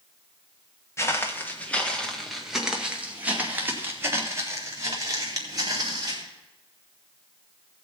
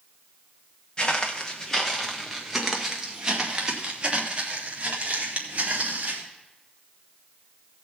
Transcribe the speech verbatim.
(no speech)